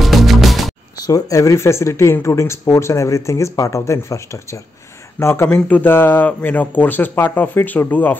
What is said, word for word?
So every facility including sports and everything is part of the infrastructure. Now coming to the you know courses part of it, so do